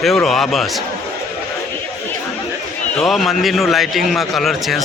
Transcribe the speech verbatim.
ફેવરો હા બસ જો મંદિરનું લાઇટિંગમાં કલર ચેન્જ